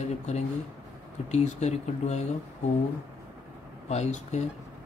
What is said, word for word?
जब करेंगे तो टी स्क्वायर इक्वल टू आएगा फोर पाई स्क्वायर